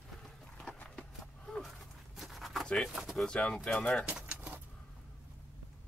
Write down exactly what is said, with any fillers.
See, it goes down down there.